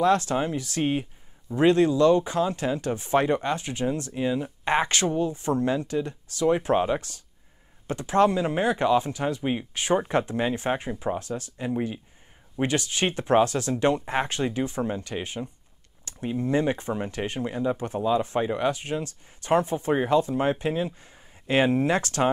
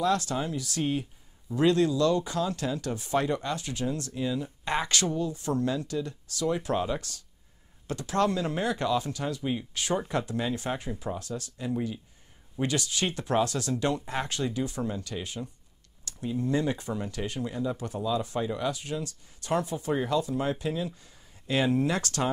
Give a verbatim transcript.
Last time, you see really low content of phytoestrogens in actual fermented soy products. But the problem in America, oftentimes we shortcut the manufacturing process and we, we just cheat the process and don't actually do fermentation. We mimic fermentation. We end up with a lot of phytoestrogens. It's harmful for your health, in my opinion. And next time,